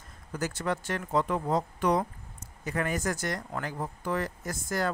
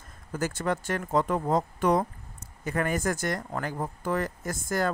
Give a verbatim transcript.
তো দেখতে পাচ্ছেন কত ভক্ত এখানে এসেছে, অনেক ভক্ত এসছে।